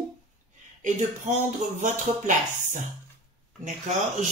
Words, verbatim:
et de prendre votre place. D'accord ?